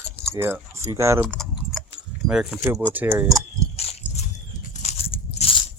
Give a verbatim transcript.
Yeah, if you got a American Pit Bull Terrier,